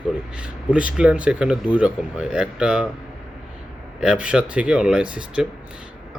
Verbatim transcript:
করি। Police clearance এখানে দুই রকম হয়, একটা অ্যাপসা থেকে অনলাইন সিস্টেম,